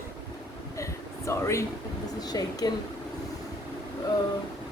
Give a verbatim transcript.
Sorry, this is shaken. Uh,